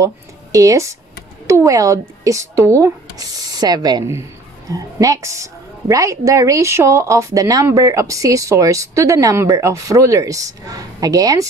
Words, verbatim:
is twelve is to seven. Next, write the ratio of the number of scissors to the number of rulers. Again,